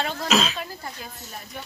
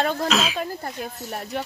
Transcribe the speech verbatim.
আরো ঘন্টা কমে থাকে ফুলা